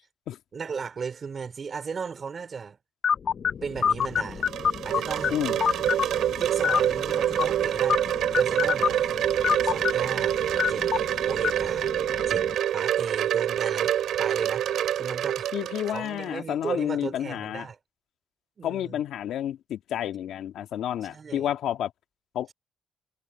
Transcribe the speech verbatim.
หลัก ๆ เลยคือแมนซี อาร์เซนอลเขาน่าจะเป็นแบบนี้มานานแล้ว อาจจะต้อง อืม จิ๊กซอว์ หรือที่เขาจะต้องเปลี่ยนได้ อาร์เซนอลเนี่ย ซาก้า เจ็บ โอเดการ์ เจ็บ ปาร์เตย์ โดนใบ ไปเลยนะ คือมันแบบ พี่ พี่เขวา่า ยังไม่มีตัวอาร์เซนอลนี้มีมาทดปัญแทนหา มันได้ อืเขามีม ปัญหาเรื่องจิตใจเหมือนกัน อาร์เซนอลใชน่ะ พี่ว่า่ พอแบบเขา